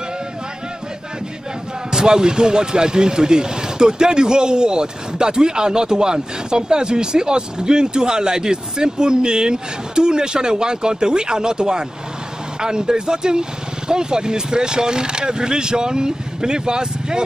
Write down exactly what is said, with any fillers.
That's why we do what we are doing today, to tell the whole world that we are not one. Sometimes we see us doing two hands like this, simple mean two nations and one country. We are not one. And there is nothing come for administration, every religion, believers.